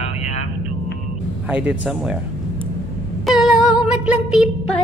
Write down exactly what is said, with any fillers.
Now you have to hide it somewhere. Hello, madlang people.